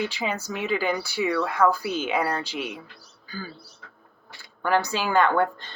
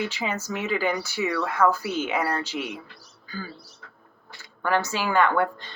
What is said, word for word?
be transmuted into healthy energy. When I'm seeing that with